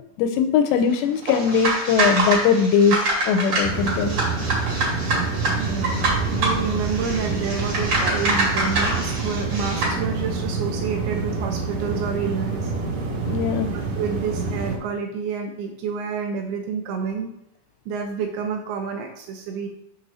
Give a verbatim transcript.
The simple solutions can make uh, better days ahead, I can tell. Yeah, I remember that there was a time when masks were, masks were just associated with hospitals or illness. Yeah. With this air quality and A Q I and everything coming, they've become a common accessory.